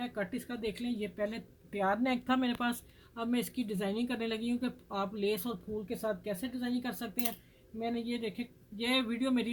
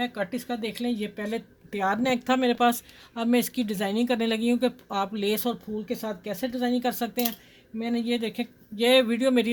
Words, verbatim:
Cut इसका देख लें, ये पहले तैयार नेक था मेरे पास। अब मैं इसकी डिज़ाइनिंग करने लगी हूँ कि आप लेस और फूल के साथ कैसे डिज़ाइनिंग कर सकते हैं। मैंने ये देखें, ये वीडियो मेरी